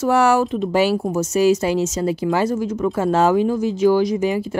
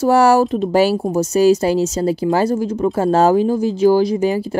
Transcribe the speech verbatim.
Pessoal, tudo bem com vocês? Está iniciando aqui mais um vídeo para o canal e no vídeo de hoje venho aqui trazer